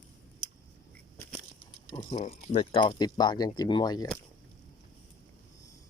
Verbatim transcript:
เบ็ดเก่าติดปากยังกินไม่เยอะ